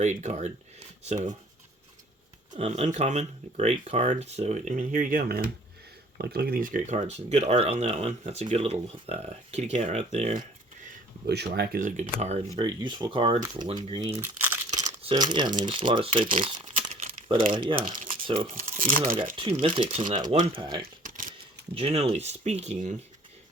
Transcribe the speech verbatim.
trade card. So, um, uncommon, great card. So, I mean, here you go, man. Like, look at these great cards. Good art on that one. That's a good little uh, kitty cat right there. Bushwhack is a good card. Very useful card for one green. So, yeah, man, just a lot of staples. But, uh, yeah, so, even though I got two mythics in that one pack, generally speaking,